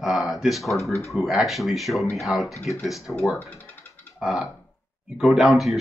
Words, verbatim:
uh, Discord group who actually showed me how to get this to work. Uh, you go down to your